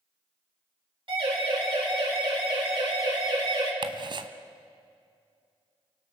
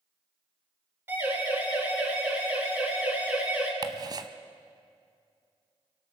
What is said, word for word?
(no speech)